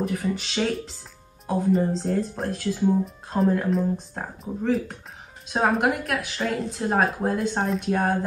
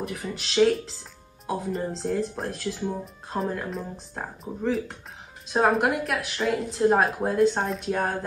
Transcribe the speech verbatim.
different shapes of noses, but it's just more common amongst that group. So I'm gonna get straight into like where this idea